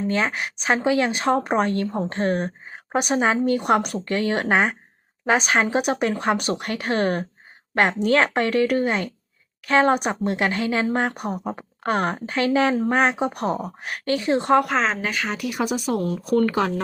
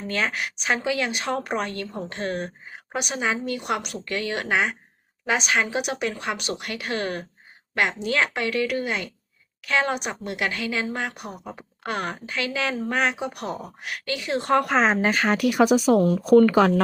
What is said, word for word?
อันเนี้ยฉันก็ยังชอบรอยยิ้มของเธอเพราะฉะนั้นมีความสุขเยอะๆนะและฉันก็จะเป็นความสุขให้เธอแบบเนี้ยไปเรื่อยๆแค่เราจับมือกันให้แน่นมากพอก็เอ่อให้แน่นมากก็พอนี่คือข้อความนะคะที่เขาจะส่งคุณก่อน